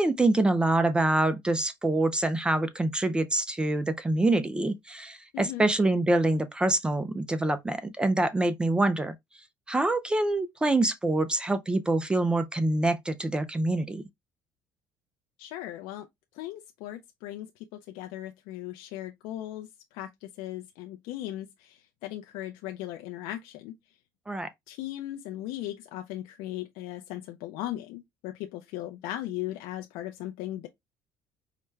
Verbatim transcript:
Been thinking a lot about the sports and how it contributes to the community, hmm especially in building the personal development. And that made me wonder, how can playing sports help people feel more connected to their community? Sure. Well, playing sports brings people together through shared goals, practices, and games that encourage regular interaction. All right. Teams and leagues often create a sense of belonging where people feel valued as part of something big.